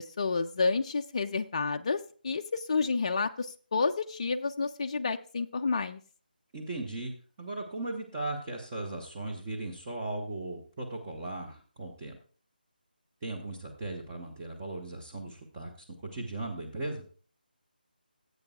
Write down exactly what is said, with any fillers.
Pessoas antes reservadas e se surgem relatos positivos nos feedbacks informais. Entendi. Agora, como evitar que essas ações virem só algo protocolar com o tempo? Tem alguma estratégia para manter a valorização dos sotaques no cotidiano da empresa?